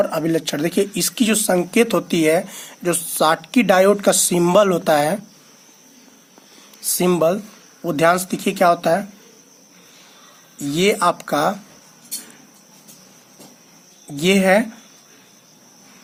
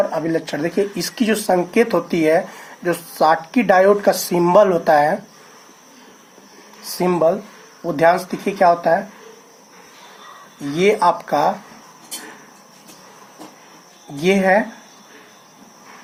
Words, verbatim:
अभिलक्षण देखिए, इसकी जो संकेत होती है, जो स्कॉटकी डायोड का सिंबल होता है, सिंबल वो ध्यान से देखिए क्या होता है, ये आपका ये है